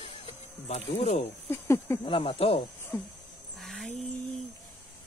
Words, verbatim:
Maduro. No la mató. Ay.